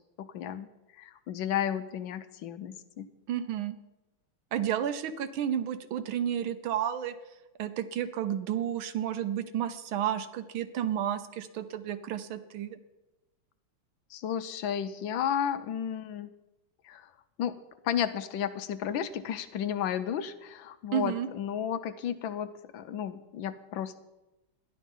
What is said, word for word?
сколько я уделяю утренней активности. Мгм. А делаешь ли какие-нибудь утренние ритуалы, э, такие как душ, может быть, массаж, какие-то маски, что-то для красоты? Слушай, я, м, ну, понятно, что я после пробежки, конечно, принимаю душ, вот, Мгм. но какие-то вот, э, ну, я просто